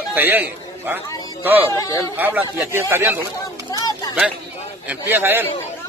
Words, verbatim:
se llegue, ¿va? Todo lo que él habla y aquí está viendo, ¿ve? Empieza él.